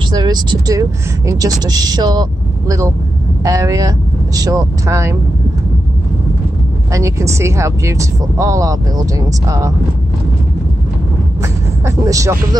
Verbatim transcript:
much there is to do in just a short little area, a short time. And you can see how beautiful all our buildings are. And the shock of the